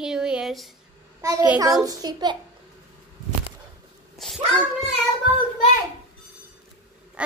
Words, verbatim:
Here he is. By the way, I'm stupid.